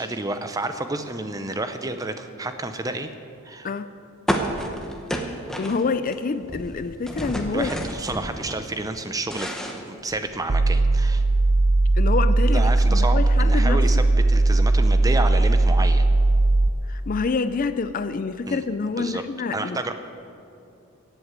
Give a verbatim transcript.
قادر يوقف. عارفه جزء من ان الواحد يقدر يتحكم في ده ايه؟ اه ان هو ي- اكيد ال- الفكره ان هو الواحد خصوصا لو حد بيشتغل فريلانس مش شغل ثابت مع مكان. ان هو انت بالتالي عارف انت ان هو صعب ان يحدد يحاول نفسه. يثبت التزاماته الماديه على ليميت معين. ما هي دي هتبقى يعني فكره ان هو ان بالظبط انا احنا محتاج